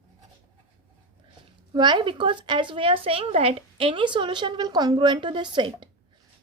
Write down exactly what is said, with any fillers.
Why? Because as we are saying that any solution will congruent to this set.